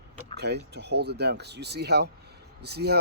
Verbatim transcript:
okay, to hold it down. Because you see how, you see how